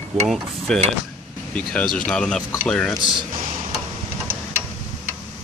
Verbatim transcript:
won't fit because there's not enough clearance.